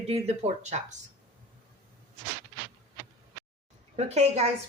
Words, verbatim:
do the pork chops. Okay, guys,